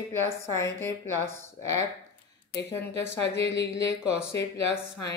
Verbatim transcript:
plus sign এ plus এক, এখানটা সাজিয়ে লিখলে কসে প্লাস সাইন